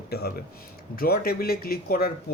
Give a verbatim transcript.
করতে হবে। ড্র টেবিলে ক্লিক করার পর